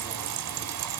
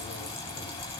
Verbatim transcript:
(no speech)